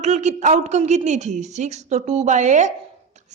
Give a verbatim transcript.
total outcome कितनी थी six, तो टू बाय